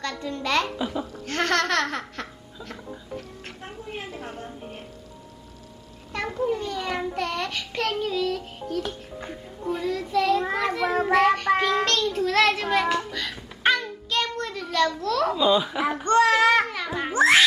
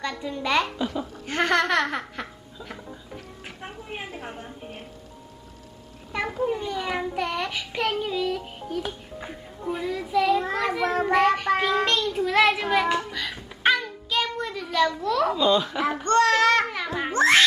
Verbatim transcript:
같은데? 땅콩이한테 가봐, 이제. 땅콩이한테 팽이를 이렇게 고르세요 꽂는데 빙빙 돌아주면 안 깨물으려고? 어.